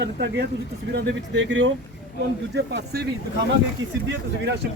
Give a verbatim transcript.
ਦਿੱਤਾ ਗਿਆ ਤੁਸੀਂ ਤਸਵੀਰਾਂ ਦੇ ਵਿੱਚ ਦੇਖ ਰਹੇ ਹੋ। ਹੁਣ ਦੂਜੇ ਪਾਸੇ ਵੀ ਦਿਖਾਵਾਂਗੇ ਕਿ ਸਿੱਧੀਆਂ ਤਸਵੀਰਾਂ